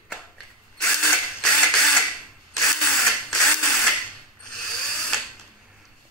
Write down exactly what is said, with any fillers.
(no speech)